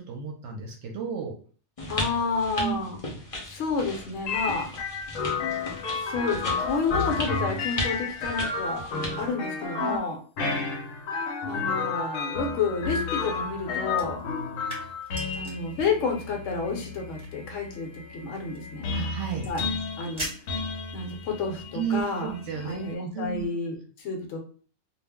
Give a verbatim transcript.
と思ったんですけど。ああ、そうですね、まあ、そうですね、こういうものを食べたら健康的かなとはあるんですけども、あの、よくレシピとか見ると、あの、ベーコン使ったら美味しいとかって書いてる時もあるんですね。あ、はい。まあ、あの、なんでポトフとうん、そうか、ですよあの、野ね。うん。菜スープと